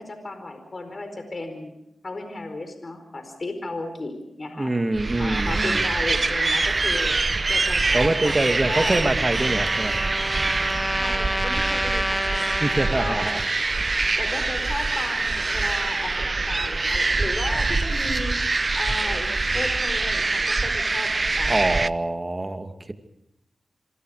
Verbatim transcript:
จะฟังหลายคนไม่ว่าจะเป็น Calvin Harris เนาะ Steve Aoki เนี่ยค่ะมาตินกาเรตเนี่ยก็คือเขามาตินกาเรตเขาเคยมาไทยด้วยเนี่ยที่เชื่อแต่ก็จะชอบฟังเวลาออกกำลังกายหรือว่าที่จะมีเอ่อเทปอะไรอย่างเงี้ยก็จะชอบอ๋อโอเค